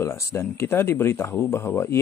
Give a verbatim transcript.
belas. Dan kita diberitahu bahwa ia